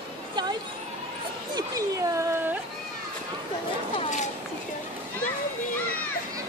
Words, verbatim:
小弟弟呀，多好几个。